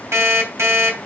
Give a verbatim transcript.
(no speech)